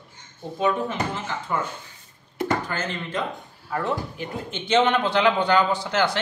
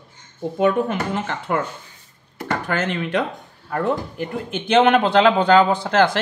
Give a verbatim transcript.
ওপৰটো সম্পূৰ্ণ কাঠৰ কাঠৰে নিৰ্মিত আৰু এটো এতিয়াও মানে বজালে বজা অৱস্থাতে আছে